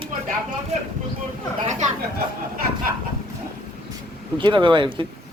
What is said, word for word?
คุณคิดอะไรไปไว้คิด